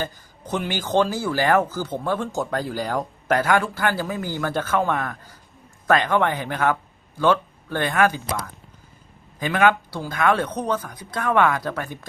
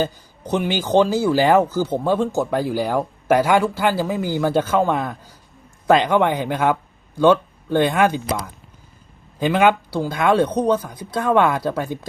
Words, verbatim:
คุณมีคนนี้อยู่แล้วคือผมเมื่อเพิ่งกดไปอยู่แล้วแต่ถ้าทุกท่านยังไม่มีมันจะเข้ามาแตะเข้าไปเห็นไหมครับลดเลยห้าสิบบาทเห็นไหมครับถุงเท้าเหลือคู่ละสามสิบเก้าบาทจะแปดสิบ